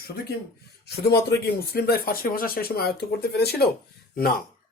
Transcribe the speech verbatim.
শুধু কি শুধুমাত্র কি মুসলিমরাই ফার্সি ভাষা সেই সময় আয়ত্ত করতে পেরেছিল? না,